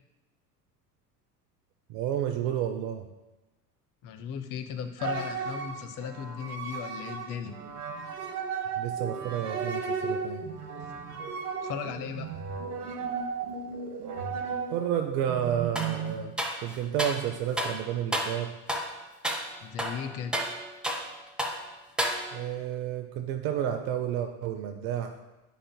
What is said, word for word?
اه مشغول والله. مشغول في ايه كده؟ بتتفرج على افلام ومسلسلات والدنيا دي ولا ايه الدنيا؟ لسه بتفرج على افلام ومسلسلات يعني. بتتفرج على ايه بقى؟ بتفرج آه، كنت متابع مسلسلات في رمضان اللي فات. زي ايه كده؟ آه، كنت متابع العتاولة والمداح.